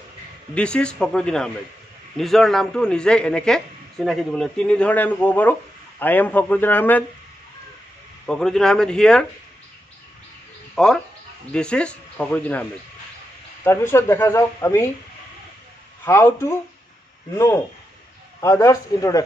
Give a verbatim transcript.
this is Fakhruddin Ahmed নিজৰ নামটো নিজে এনেকৈ চিনাকি দিব লাগে তিনি ধৰণে আমি ক'ব পাৰোঁ I am Fakhruddin Ahmed Fakhruddin Ahmed here or this is Fakhruddin Ahmed তাৰপিছত দেখা যাওক আমি how to know others introduction